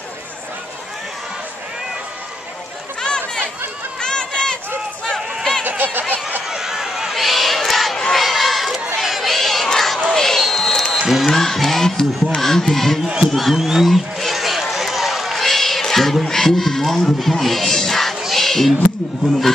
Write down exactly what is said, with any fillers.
And that pass will fall incomplete to the green. They'll bring it fourth and long to the Comets. Intended for number